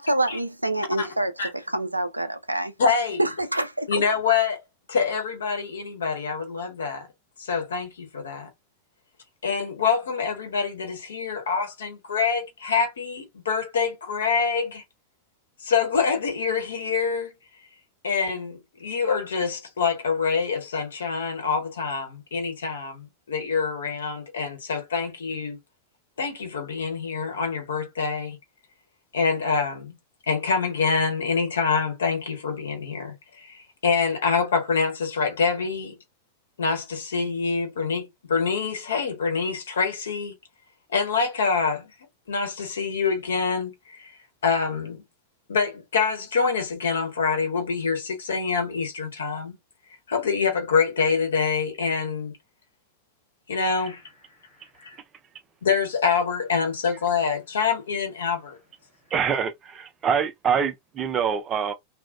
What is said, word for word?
to let me sing it in church if it comes out good, okay? Hey, you know what? To everybody, anybody, I would love that. So thank you for that. And welcome everybody that is here. Austin, Greg, happy birthday, Greg. So glad that you're here. And you are just like a ray of sunshine all the time, anytime that you're around. And so thank you. Thank you for being here on your birthday. And um, and come again anytime. Thank you for being here. And I hope I pronounced this right. Debbie, nice to see you. Bernice, Bernice, hey, Bernice, Tracy, and Lekka, nice to see you again. Um, but guys, join us again on Friday. We'll be here six a m Eastern time. Hope that you have a great day today. And, you know, there's Albert, and I'm so glad. Chime in, Albert. I, I, you know, uh,